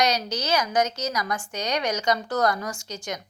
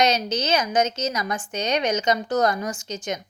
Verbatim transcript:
Hi అండి, అందరికీ నమస్తే. Welcome to Anu's kitchen.